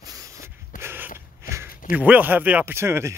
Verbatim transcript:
You will have the opportunity.